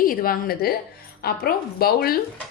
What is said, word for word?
இது வாங்கினது. அப்புறம் பவுல்